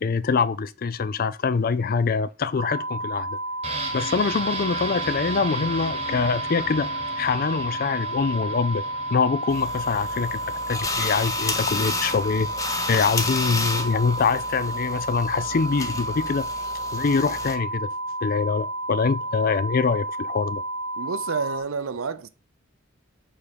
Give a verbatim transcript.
آآ تلعبوا PlayStation مش عارف تعملوا أي حاجة، بتاخدوا راحتكم في القعدة. بس أنا باشوف برضه إن طلعة العيلة مهمة ك فيها كده حنان ومشاعر الأم والأب، إن هو أبوك وأمك مثلًا عارفينك أنت محتاج إيه، عايز إيه، تاكل إيه، تشرب إيه، آآ عاوزين يعني أنت عايز تعمل إيه مثلًا، حاسين بيك، بيبقى في كده زي روح تاني كده في العيلة والّا والّا أنت يعني إيه رأيك في الحوار ده؟ بُص يعني أنا أنا معاك